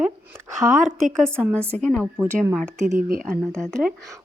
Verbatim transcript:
ಆರ್ಥಿಕ ಸಮಸ್ಯೆಗೆ ನಾವು ಪೂಜೆ ಮಾಡ್ತಿದ್ದೀವಿ ಅನ್ನೋದಾದರೆ